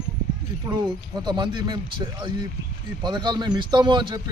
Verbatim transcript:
ఇప్పుడు కొంతమంది మేము ఈ ఈ పథకాలు మేము ఇస్తాము అని చెప్పి